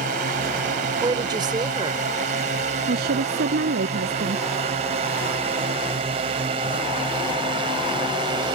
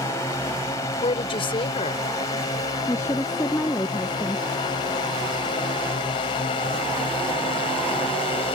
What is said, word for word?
Where did you see her? You should have said my late husband.